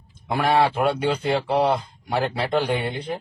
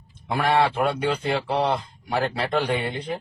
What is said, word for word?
હમણાં થોડાક દિવસથી એક મારે એક મેટલ થઈ ગયેલી છે,